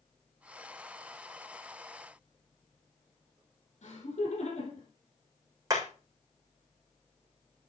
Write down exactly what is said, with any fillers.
(no speech)